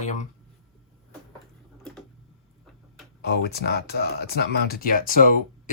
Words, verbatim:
Oh, it's not, uh, it's not mounted yet. So